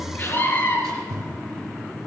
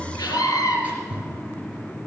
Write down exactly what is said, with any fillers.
(no speech)